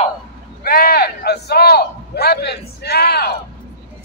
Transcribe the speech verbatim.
Bad assault weapons now!